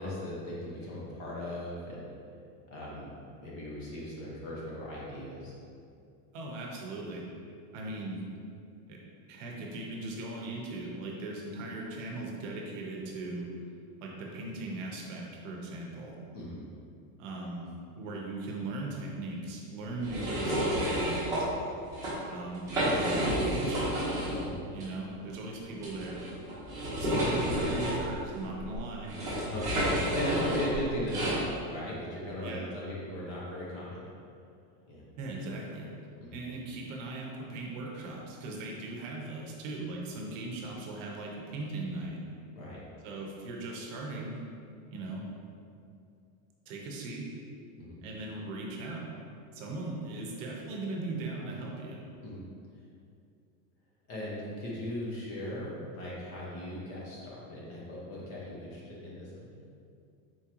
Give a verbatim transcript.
that they can become a part of and um, maybe receive some encouragement or ideas? Oh, absolutely. I mean, eh, heck, if you even just go on YouTube, like there's entire channels dedicated to like the painting aspect, for example, Hmm. um, where you can learn techniques, learn new ways to paint, um, learn communication. You know, there's always people there. Some of them are amateurs, I'm not gonna lie. Okay, and that might be a good thing to know, right? That you're gonna run Yeah, into other people who are not very kind. Yeah. yeah, exactly. Mhm. And keep an eye out for paint workshops because they do have those too. Like some game shops will have like a painting night. Right. So if you're just starting, you know, take a seat Mhm. and then reach out. Someone is definitely going to be down to help you. Mhm. And could you share, like, how you got started? Like, what what got you interested in this?